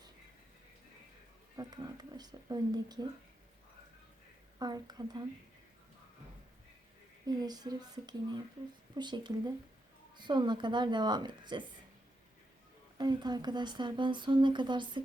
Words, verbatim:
Bakın arkadaşlar, öndeki arkadan birleştirip sık iğne yapıyoruz. Bu şekilde sonuna kadar devam edeceğiz. Evet arkadaşlar, ben sonuna kadar sık